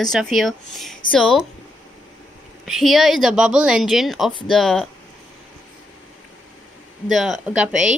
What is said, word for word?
stuff here. So here is the bubble engine of the the Agape.